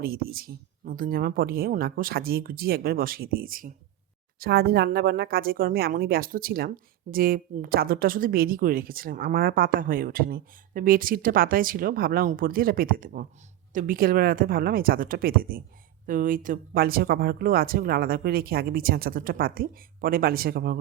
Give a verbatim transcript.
পরিয়ে দিয়েছি, নতুন জামা পরিয়ে ওনাকেও সাজিয়ে গুজিয়ে একবার বসিয়ে দিয়েছি। সারাদিন রান্নাবান্না কাজে কর্মে এমনই ব্যস্ত ছিলাম যে চাদরটা শুধু বেডই করে রেখেছিলাম, আমার আর পাতা হয়ে ওঠেনি। তো বেডশিটটা পাতায় ছিল, ভাবলাম উপর দিয়ে এটা পেতে দেবো। তো বিকেলবেলাতে ভাবলাম এই চাদরটা পেতে দিই। তো এই তো বালিশের কভারগুলো আছে, ওগুলো আলাদা করে রেখে আগে বিছানার চাদরটা পাতি, পরে বালিশের কভারগুলো